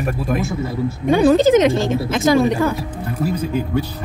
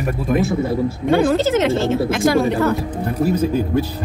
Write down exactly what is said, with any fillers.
बदबू तो आई। मैंने नून की चीजें भी रखी है क्या? एक्स्ट्रा नून दिखा।